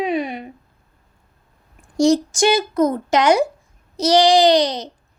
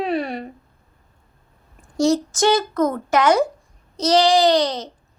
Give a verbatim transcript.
இச்சு கூட்டல் ஏ